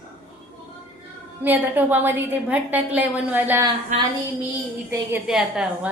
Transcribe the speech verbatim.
मी आता टोपामध्ये इथे भात टाकलंय बनवायला आणि मी इथे घेते आता